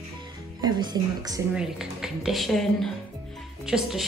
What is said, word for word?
Everything looks in really good condition. Just a